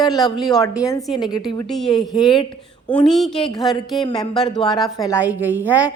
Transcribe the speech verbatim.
Lovely audience, ये negativity, ये hate उन्हीं के घर के मेंबर द्वारा फैलाई गई है।